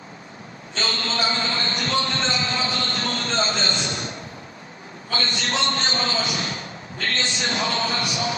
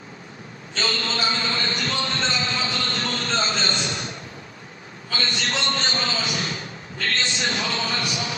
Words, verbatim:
জীবন দিতে রাখতে পারছে জীবন দিতে রাখতে আছে, মানে জীবন দিয়ে ভালোবাসি। ভালোবাসার